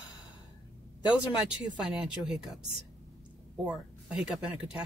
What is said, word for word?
those are my two financial hiccups, or a hiccup and a catastrophe.